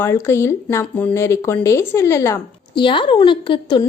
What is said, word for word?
வாழ்க்கையில் நாம் முன்னேறிக்கொண்டே செல்லலாம். யார் உனக்கு துன்பம்